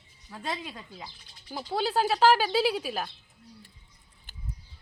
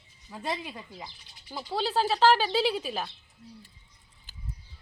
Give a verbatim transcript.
मग धरली का तिला? मग पोलिसांच्या ताब्यात दिली की तिला.